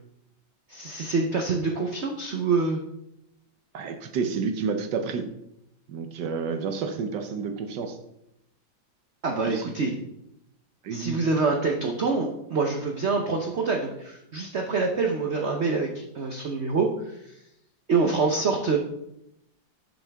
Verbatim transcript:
C'est c'est une personne de confiance ou heu? Ah, écoutez, c'est lui qui m'a tout appris. Donc, heu, bien sûr que c'est une personne de confiance. Ah bah, Je suis écoutez, si vous avez un tel tonton, moi je veux bien prendre son contact. Juste après l'appel, vous m'enverrez un mail avec, heu, son numéro et on fera en sorte